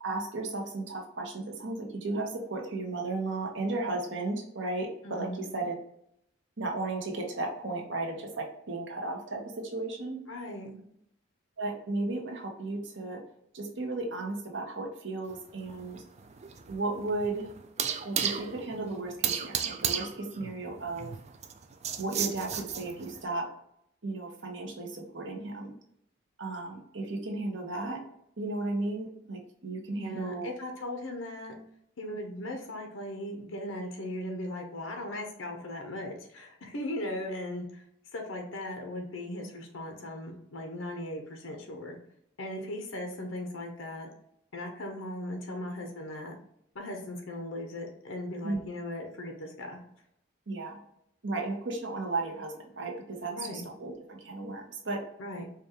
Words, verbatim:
ask yourself some tough questions. It sounds like you do have support through your mother-in-law and your husband, right? But like you Mhm. said, it not wanting to get to that point, right, of just, like, being cut off type of situation. Right. But maybe it would help you to just be really honest about how it feels and what would like, if you could handle the worst case scenario, like the worst case scenario of what your dad could say if you stop, you know, financially supporting him. Um, if you can handle that, you know what I mean? Like, you can Yeah, if handle I told him that, he would most likely get an attitude and be like, "Well, I don't ask y'all for that much," you know, and stuff like that would be his response. I'm like ninety-eight percent sure. And if he says some things like that, and I come home and tell my husband that, my husband's going to lose it and be like, you know what, forget this guy. yeah. Right, and of course, you don't wanna lie to your husband, right? Because that's just Right, a whole different can of worms, but right.